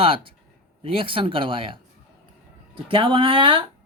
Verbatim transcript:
साथ रिएक्शन करवाया तो क्या बनाया,